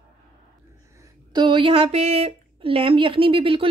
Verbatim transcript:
तो यहाँ पे लैम यखनी भी बिल्कुल